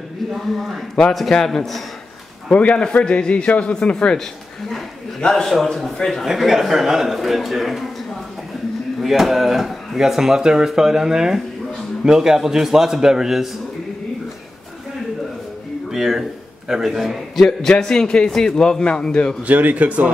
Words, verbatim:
Lots of cabinets. What we got in the fridge, A G? Show us what's in the fridge. You gotta show what's in the fridge. I think we got a fair amount in the fridge here. We got uh, we got some leftovers probably down there. Milk, apple juice, lots of beverages. Beer, everything. Je Jesse and Casey love Mountain Dew. Jody cooks a lot.